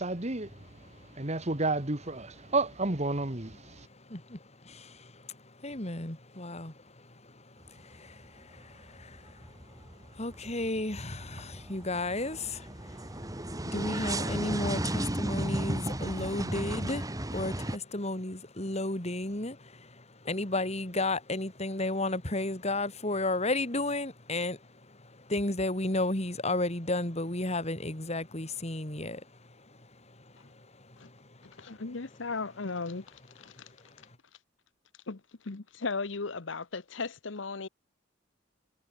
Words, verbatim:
I did. And that's what God do for us. Oh, I'm going on mute. Amen. Wow. Okay, you guys. Do we have any more testimonies loaded or testimonies loading? Anybody got anything they want to praise God for already doing, and things that we know he's already done but we haven't exactly seen yet? I guess I'll um tell you about the testimony